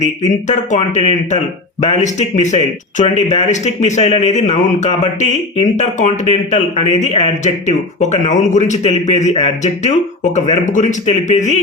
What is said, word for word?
The inter continental ballistic missile. చూడండి, ballistic missile అనేది noun కాబట్టి ఇంటర్ కాంటినెంటల్ అనేది యాడ్జెక్టివ్. ఒక నౌన్ గురించి తెలిపేది యాడ్జెక్టివ్, ఒక వెర్బ్ గురించి తెలిపేది